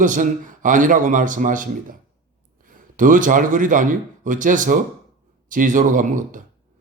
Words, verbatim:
것은 아니라고 말씀하십니다. 더 잘 그리다니 어째서? 지조로가 물었다.